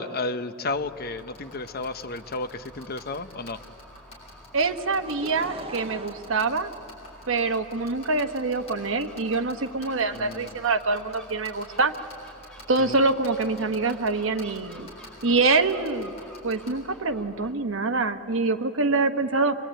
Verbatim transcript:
al chavo que no te interesaba sobre el chavo que sí te interesaba, ¿o no? Él sabía que me gustaba, pero como nunca había salido con él, y yo no soy como de andar diciendo a todo el mundo quién me gusta, todo solo como que mis amigas sabían, y, y él pues nunca preguntó ni nada, y yo creo que él debe haber pensado,